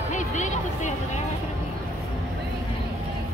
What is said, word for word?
Hey, Vin,